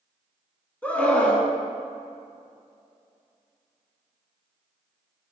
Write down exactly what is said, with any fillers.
Evet.